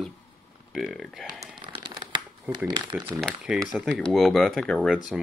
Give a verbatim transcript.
Big. Hoping it fits in my case. I think it will, but I think I read some